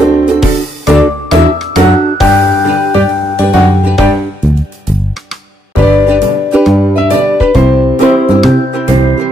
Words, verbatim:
(no speech)